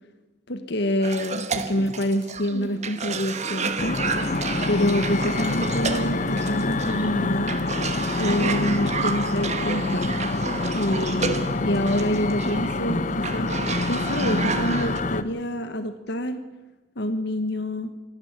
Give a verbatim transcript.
Porque porque me parecía una responsabilidad fuerte, pero precisamente por por ser una enfermedad, eh, uno tiene esa desventaja. Y y ahora yo lo pienso, quizás, no sé, quizás me gustaría adoptar a un niño